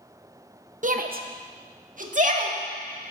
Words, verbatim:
Damn it! Damn it!